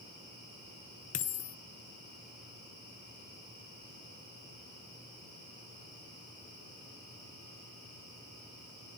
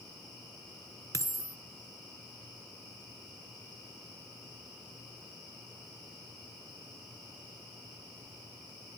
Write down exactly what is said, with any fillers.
(no speech)